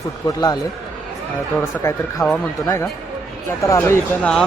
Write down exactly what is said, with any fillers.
Food कोर्टला आले, थोडंसं काहीतरी खावा म्हणतो नाही का. तर आलो इथं ना